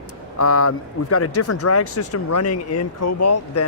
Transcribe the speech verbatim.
Um, we've got a different drag system running in Cobalt than